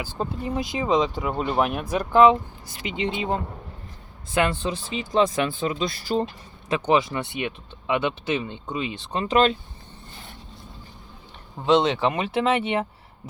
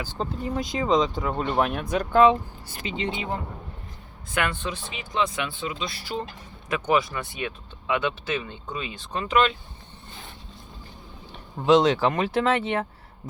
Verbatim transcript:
Склопідіймачів, електрорегулювання дзеркал з підігрівом, сенсор світла, сенсор дощу. Також у нас є тут адаптивний круїз-контроль, велика мультимедія.